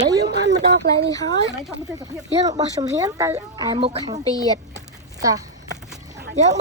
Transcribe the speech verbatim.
lấy giống anh mà đọc lại đi thôi nhớ nó bỏ xong hiến tới à một hàng tiệt sao nhớ